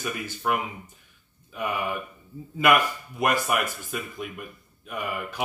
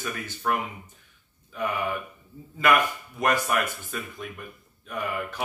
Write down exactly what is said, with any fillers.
cities from uh, not West Side specifically, but uh,